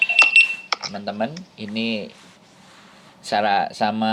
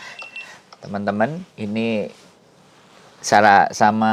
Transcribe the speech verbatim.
teman-teman, ini cara sama